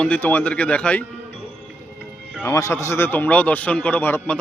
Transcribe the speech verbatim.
মন্দির তোমাদেরকে দেখাই, আমার সাথে সাথে তোমরাও দর্শন করো ভারত মাতা।